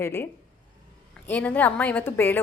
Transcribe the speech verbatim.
ಹೇಳಿ ಏನಂದರೆ ಅಮ್ಮ ಇವತ್ತು ಬೇಳೆ